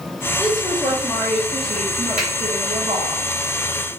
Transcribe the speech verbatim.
This was what Mario perceived most clearly of all.